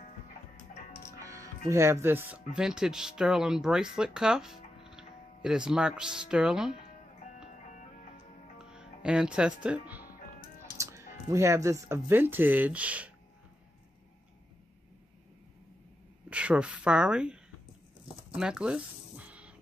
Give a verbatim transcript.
We have this vintage sterling bracelet cuff. It is marked sterling and tested. We have this vintage Trifari necklace.